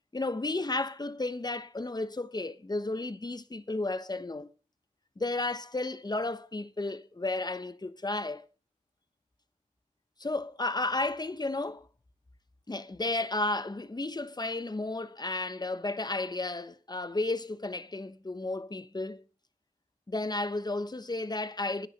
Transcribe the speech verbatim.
You know, we have to think that, oh, no, it's okay, there's only these people who have said no. There are still a lot of people where I need to try. So i, I I think, you know, there are we, we should find more and uh, better ideas, uh, ways to connecting to more people. Then I would also say that ideas